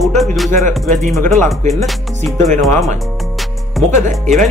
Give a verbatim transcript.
උට විදුලි සැර වැදීමකට ලක් වෙන්න සිද්ධ වෙනවාමයි. මොකද එවැනි